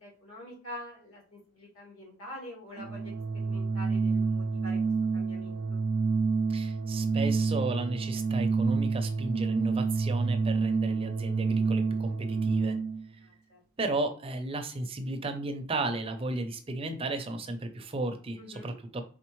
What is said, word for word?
economica, la sensibilità ambientale o la voglia di sperimentare nel motivare questo cambiamento? Spesso la necessità economica spinge l'innovazione per rendere le aziende agricole più competitive, Ah, certo. però eh, la sensibilità ambientale e la voglia di sperimentare sono sempre più forti, Mh-mh. soprattutto